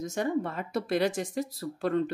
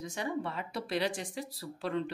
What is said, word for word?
చూసారా వాటితో పెర చేస్తే సూపర్ ఉంటుంది.